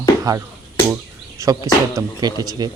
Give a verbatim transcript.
হাড় হুড় সব কিছু একদম কেটে ছিঁড়ে